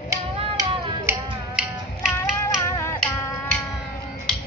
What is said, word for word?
(no speech)